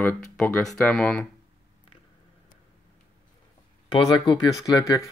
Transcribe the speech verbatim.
Nawet Pogestemon. Po zakupie w sklepie